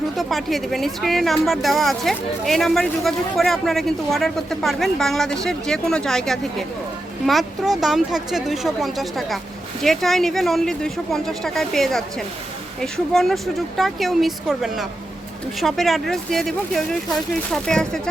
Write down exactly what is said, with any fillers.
দ্রুত পাঠিয়ে দেবেন। স্ক্রিনে নাম্বার দেওয়া আছে, এই নাম্বারে যোগাযোগ করে আপনারা কিন্তু অর্ডার করতে পারবেন বাংলাদেশের যে কোনো জায়গা থেকে। মাত্র দাম থাকছে দুইশো পঞ্চাশ টাকা, যেটাই নেবেন অনলি দুইশো পঞ্চাশ টাকায় পেয়ে যাচ্ছেন। এই সুবর্ণ সুযোগটা কেউ মিস করবেন না। শপের অ্যাড্রেস দিয়ে দেবো, কেউ যদি সরাসরি শপে আসতে চান